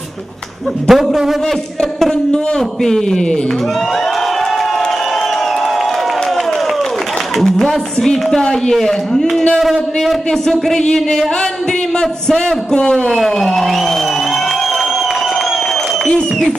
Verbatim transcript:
Доброго вечора, Тернопіль! Вас вітає народний артист України Андрій Мацевко! І